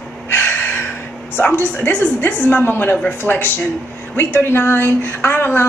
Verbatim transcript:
So I'm just, this is this is my moment of reflection. Week thirty-nine, I'm allowing